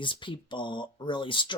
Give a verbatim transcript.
these people really struggle.